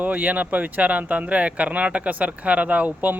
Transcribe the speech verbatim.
ಏನಪ್ಪ ವಿಚಾರ ಅಂತ ಅಂದರೆ ಕರ್ನಾಟಕ ಸರ್ಕಾರದ ಉಪ